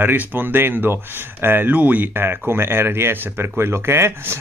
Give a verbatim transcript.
rispondendo eh, lui eh, come R D S per quello che è.